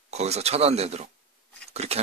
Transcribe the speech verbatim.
거기서 처단되도록 그렇게